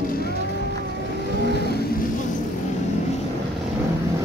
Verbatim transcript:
(no speech)